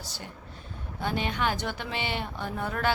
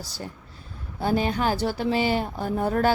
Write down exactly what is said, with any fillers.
છે. અને હા, જો તમે નરોડા